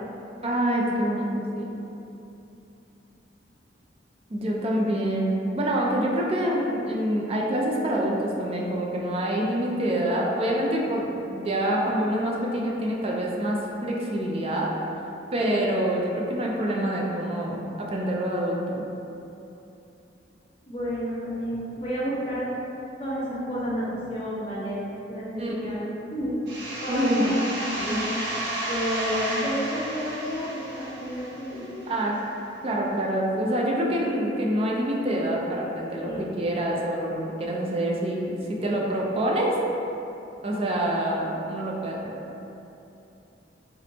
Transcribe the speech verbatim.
Ah, es que bueno, sí. Yo también. Bueno, aunque yo creo que en- en- hay clases para adultos también, como que no hay límite de edad. Obviamente, por, ya cuando uno es más pequeño tiene tal vez más flexibilidad, pero yo creo que no hay problema de uno aprenderlo de adulto. Bueno, también voy a buscar todas esas cosas, natación, ballet, terapia Mm. corporal. Ay, sí. Pero bueno, creo que ahora mismo está bien así y Ah, pues claro, claro. O sea, yo creo que, que no hay límite de edad para aprender lo que sí, quieras o lo que quieras hacer. Si, si te lo propones, o sea, uno lo puede hacer.